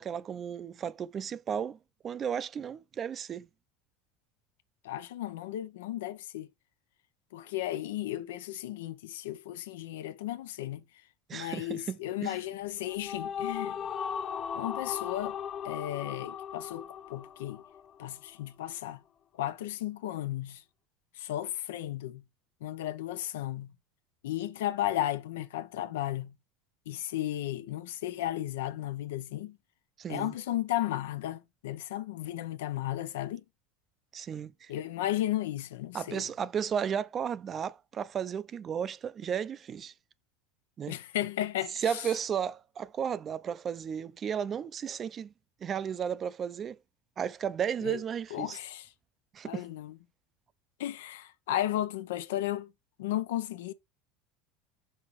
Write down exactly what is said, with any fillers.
ela como um fator principal, quando eu acho que não deve ser. Acha não, não deve, não deve ser. Porque aí eu penso o seguinte, se eu fosse engenheira, também não sei, né? Mas eu imagino assim, uma pessoa é, que passou, pô, porque passa, a gente passar quatro, cinco anos sofrendo uma graduação e ir trabalhar, ir para o mercado de trabalho e ser, não ser realizado na vida assim, é uma Sim, pessoa muito amarga, deve ser uma vida muito amarga, sabe? sim. Eu imagino isso, eu não A sei. pessoa, a pessoa já acordar para fazer o que gosta já é difícil, né? Se a pessoa acordar para fazer o que ela não se sente realizada para fazer, aí fica dez vezes mais difícil. Oxe, ai não. Aí voltando para a história, eu não consegui